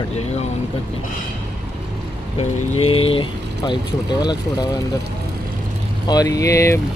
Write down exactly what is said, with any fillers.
हट जाएगा ऑन करके। तो ये पाइप छोटे वाला छोड़ा हुआ अंदर, और ये